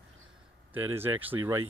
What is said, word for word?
that is actually right